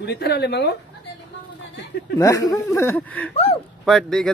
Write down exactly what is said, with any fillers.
Ulitan o limango? Na? Part, di ka